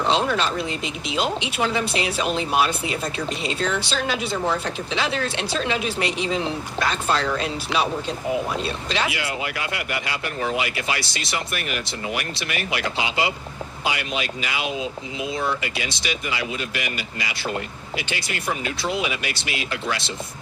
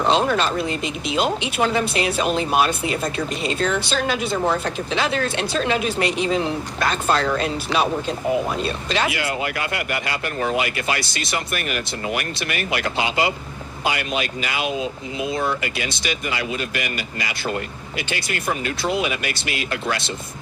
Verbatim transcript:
own are not really a big deal. Each one of them stands to only modestly affect your behavior. Certain nudges are more effective than others, and certain nudges may even backfire and not work at all on you. But as yeah, like I've had that happen where like if I see something and it's annoying to me, like a pop-up, I'm like now more against it than I would have been naturally. It takes me from neutral and it makes me aggressive.